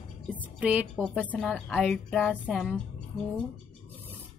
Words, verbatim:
spray professional ultra shampoo